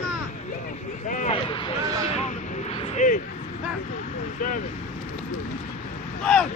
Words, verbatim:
nine, eight, seven.